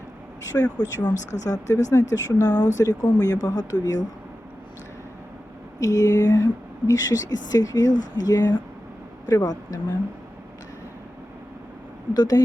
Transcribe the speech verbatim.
Що я хочу вам сказати? Ви знаєте, що на озері Коми є багато віл. І більшість із цих віл є приватними. До